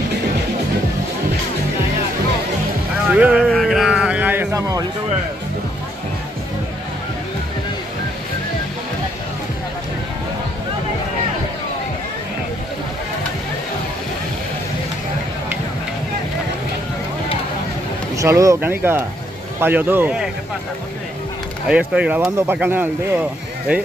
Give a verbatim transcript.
Ahí estamos, youtuber. Un saludo, Canica, pa' YouTube. ¿Qué pasa, José? Ahí estoy grabando para canal, tío. ¿Eh?